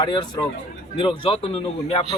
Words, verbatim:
Ariel Stroke, Niro Zoto no Miafro